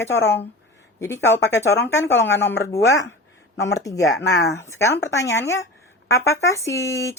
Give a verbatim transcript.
corong. Jadi kalau pakai corong kan kalau nggak nomor dua, nomor tiga. Nah, sekarang pertanyaannya, apakah si